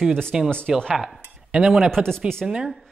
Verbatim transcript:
to the stainless steel hat. And then when I put this piece in there,